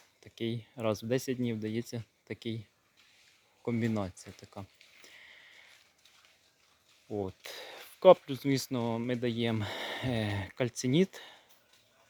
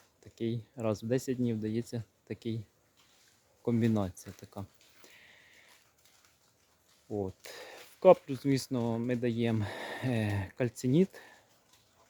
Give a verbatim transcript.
Такий раз в десять днів дається такий комбінація така. От. В каплю, звісно, ми даємо кальциніт